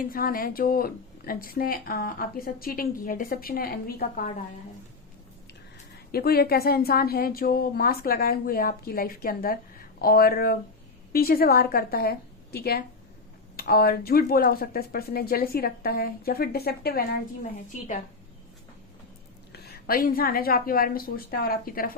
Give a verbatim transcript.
इंसान है जो जिसने आपके साथ चीटिंग की है, डिसेप्शन एंड एनवी का कार्ड आया है। ये कोई एक ऐसा इंसान है जो मास्क लगाए हुए है आपकी लाइफ के अंदर और पीछे से वार करता है, ठीक है, और झूठ बोला हो सकता है इस पर्सन ने, जेलसी रखता है या फिर डिसेप्टिव एनर्जी में है, चीटर। वही इंसान है जो आपके बारे में सोचता है और आपकी तरफ